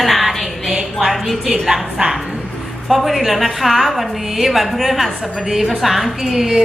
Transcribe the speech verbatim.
นาเด็กเล็กวัดวิจิตรรังสรรค์พบกันอีกแล้วนะคะวันนี้วันพฤหัสบดีภาษาอังกฤษ